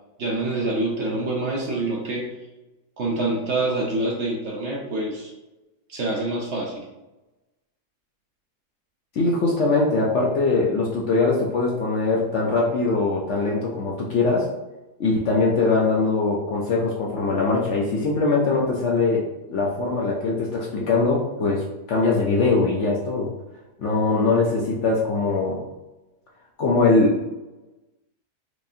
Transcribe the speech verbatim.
ya no es necesario tener un buen maestro, sino que con tantas ayudas de internet, pues se hace más fácil. Sí, justamente, aparte los tutoriales te puedes poner tan rápido o tan lento como tú quieras y también te van dando consejos conforme a la marcha. Y si simplemente no te sale la forma en la que él te está explicando, pues cambias de video y ya es todo. No, no necesitas como, como el,